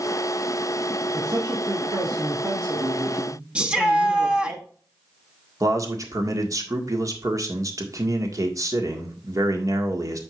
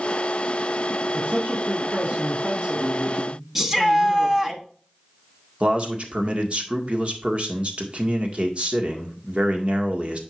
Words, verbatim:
Laws which permitted scrupulous persons to communicate sitting very narrowly